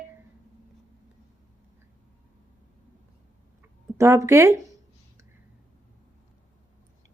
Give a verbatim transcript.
तो आपके